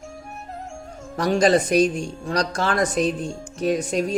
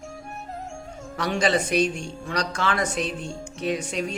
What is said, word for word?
மங்கள செய்தி, உனக்கான செய்தி கே செவி